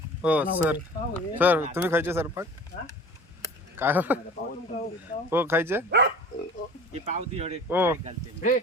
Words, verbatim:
हो sir sir तुम्ही खायचे सरपंच काय हो खायचे हो